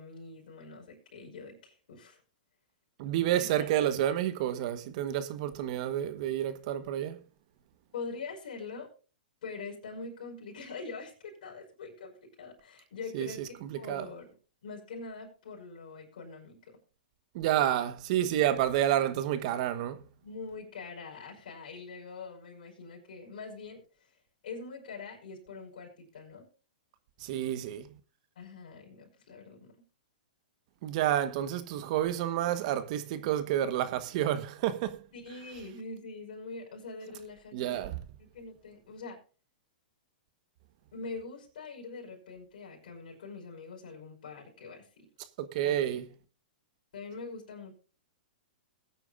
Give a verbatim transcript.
mismo y no sé qué, y yo de que, uff. ¿Vives cerca de la Ciudad de México? O sea, ¿sí tendrías oportunidad de, de ir a actuar para allá? Podría hacerlo, pero está muy complicado. Yo, es que todo es muy complicado. Yo Sí, sí, creo es que complicado. por, más que nada por lo económico. Ya, sí, sí, aparte ya la renta es muy cara, ¿no? Muy cara, ajá, y luego me imagino que, más bien, es muy cara y es por un cuartito, ¿no? Sí, sí. Ajá, y no, pues la verdad no. Ya, entonces tus hobbies son más artísticos que de relajación. Sí, sí, sí, son muy, o sea, de relajación, Ya. creo que no tengo, o sea, me gusta ir de repente a caminar con mis amigos a algún parque o así. Ok. También me gusta mucho